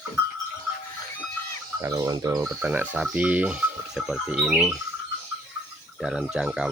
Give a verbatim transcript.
Kalau untuk peternak sapi seperti ini dalam jangka